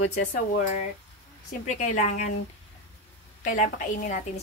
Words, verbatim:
siya sa work. Siyempre, kailangan, kailangan pakainin natin